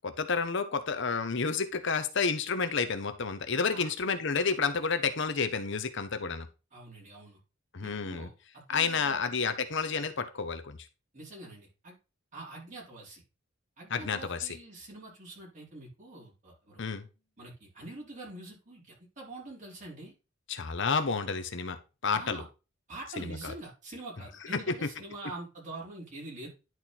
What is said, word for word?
కొత్త తరంలో కొత్త ఆహ్, మ్యూజిక్ కాస్త ఇన్‌స్ట్రుమెంట్‌లయిపోయింది మొత్తం అంతా. ఇదివరకు ఆ! ఇన్‌స్ట్రుమెంట్లుండేది. ఇప్పుడంతా కూడా టెక్నాలజీ అయిపోయింది మ్యూజిక్ అంతా కూడాను. అవునండి. అవును. ఇప్పుడు హ్మ్. ఆయన 'అత్తారింటికి' అది ఆ టెక్నాలజీ అనేది పట్టుకోవాలి కొంచెం. నిజంగానండి. అగ్ ఆ! 'అజ్ఞాతవాసి'. 'అజ్ఞాతవాసి' 'అజ్ఞాతవాసి' సినిమా చూసినట్టయితే మీకు ఆహ్, ఎవరు హ్మ్. మనకి అనిరుద్ గారి మ్యూజిక్కు ఎంత బావుంటుందో తెలుసా అండి? చాలా బావుంటది సినిమా. ఆ! పాటలు. పాటలు సినిమా కాదు. నిజంగా. సినిమా కాదు. ఎందుకంటే సినిమా అంత దారుణం ఇంకేది లేదు.